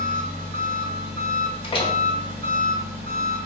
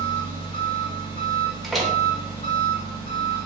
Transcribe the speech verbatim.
(no speech)